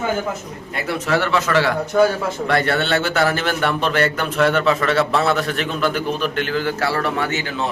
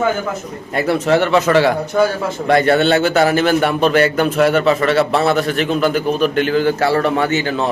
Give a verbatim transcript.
একদম ছয় হাজার পাঁচশো টাকা ভাই, যাদের লাগবে তারা নেবেন, দাম পড়বে একদম ছয় হাজার পাঁচশো টাকা। বাংলাদেশে যে কোন প্রান্তে কবুতর ডেলিভারি। কালোটা মাদি, এটা নর।